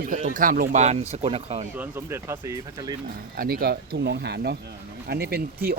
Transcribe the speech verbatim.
ตรงข้ามโรงพยาบาลสกลนครสวนสมเด็จพระศรีพัชรินทร์อันนี้ก็ทุ่งหนองหานเนาะอันนี้เป็นที่